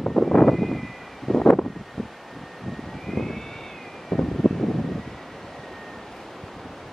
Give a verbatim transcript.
(no speech)